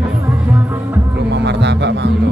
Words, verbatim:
Rumah martabak mang.